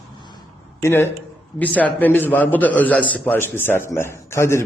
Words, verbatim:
Yine bir serpmemiz var. Bu da özel sipariş bir serpme. Kadir